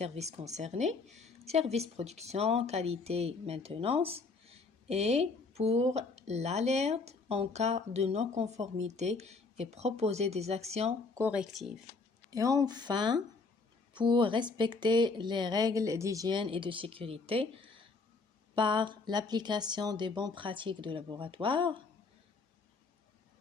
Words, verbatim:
services concernés, service production, qualité, maintenance, et pour l'alerte en cas de non-conformité et proposer des actions correctives. Et enfin, pour respecter les règles d'hygiène et de sécurité par l'application des bonnes pratiques de laboratoire,